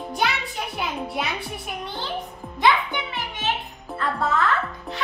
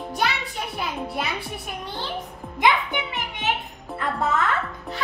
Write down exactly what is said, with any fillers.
Jam session. Jam session means just a minute about